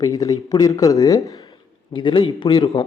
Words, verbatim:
இப்போ இதில் இப்படி இருக்கிறது இதில் இப்படி இருக்கும்.